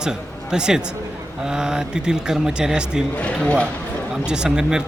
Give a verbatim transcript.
तसेच तेथील कर्मचारी असतील किंवा आमचे संगमनेर